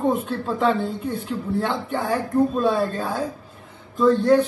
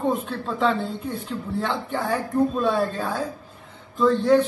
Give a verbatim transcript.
को उसकी पता नहीं कि इसकी बुनियाद क्या है, क्यों बुलाया गया है। तो ये